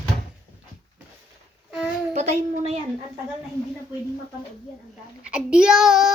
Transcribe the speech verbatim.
Patayin mo na yan. Ang tagal na hindi na pwedeng mapanood yan. Ang dami. Adios!